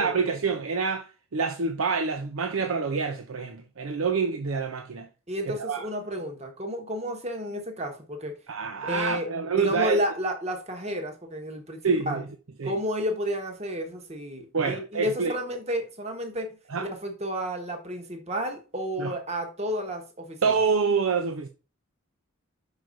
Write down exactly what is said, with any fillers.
La aplicación era las, las máquinas para loguearse, por ejemplo. Era el login de la máquina. Y entonces estaba... una pregunta, ¿cómo, cómo hacían en ese caso? Porque, ah, eh, digamos, la, la, las cajeras, porque en el principal, sí, sí, sí. ¿cómo ellos podían hacer eso? Si, bueno, y, y eso solamente, solamente le afectó a la principal o no. a todas las oficinas. Todas las oficinas.